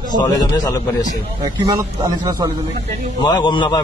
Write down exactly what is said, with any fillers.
ছোৱালীজনী জালুকবাৰী আছে। কিমানত আনিছিলে ছোৱালীজনী? মই গম নাপাওঁ।